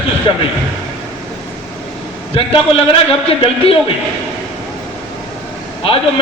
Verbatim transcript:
कर रही है। जनता को लग रहा है कि हमसे गलती हो गई। आज